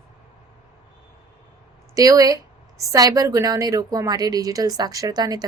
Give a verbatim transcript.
તેઓએ સાયબર ગુનાઓને રોકવા માટે ડિજિટલ સાક્ષરતા અને